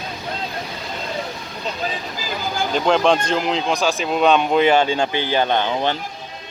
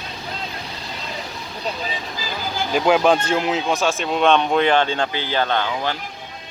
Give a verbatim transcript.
Les bois bandits au moins comme ça c'est pour envoyer aller dans le pays là, on va